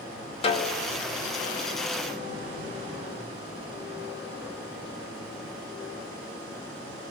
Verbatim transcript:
(no speech)